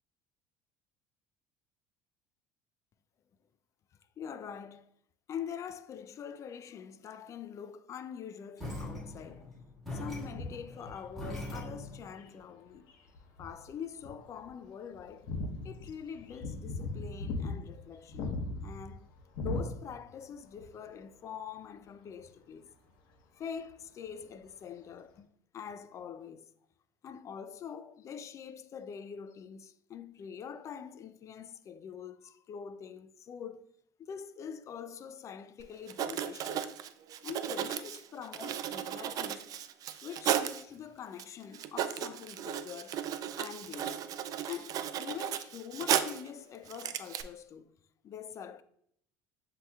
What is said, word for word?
You're right. And there are spiritual traditions that can look unusual from outside. Some meditate for hours, others chant loudly. Fasting is so common worldwide, it really builds discipline and reflection. And those practices differ in form and from place to place. Faith stays at the center, as always. And also, this shapes the daily routines, and prayer times influence schedules, clothing, food. This is also scientifically beneficial. And traditions promote awareness, which leads to the connection of something bigger and deeper. And even humor changes across cultures too. They circle